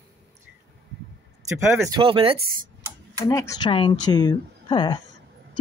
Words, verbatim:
To Perth, it's twelve minutes. The next train to Perth